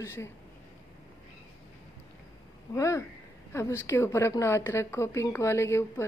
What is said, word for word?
से हुआ। अब उसके ऊपर अपना हाथ रखो, पिंक वाले के ऊपर।